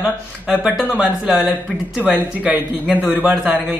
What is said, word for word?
പെട്ടെന്ന് മനസ്സിലാവില്ല, പിടിച്ച് വലിച്ച് കഴിക്കും. ഇങ്ങനത്തെ ഒരുപാട് സാധനങ്ങൾ